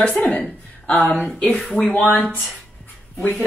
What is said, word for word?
Our cinnamon. Um, if we want, we could